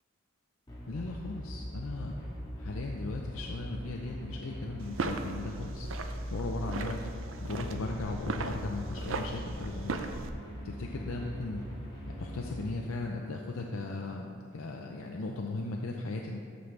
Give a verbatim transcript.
لا، لا خالص، أنا حاليًا دلوقتي في الشغلانة اللي أنا فيها ديّة ما فيش أي كلام من الكلام ده خالص، هو عبارة عن إن أنا باروح وبارجع وباروح وبارجع ما فيش أي مشاكل في الموضوع. تفتكر ده ممكن تُحتسب إن هي فعلًا قد آخدها ك ك يعني نقطة مهمة كده في حياتي؟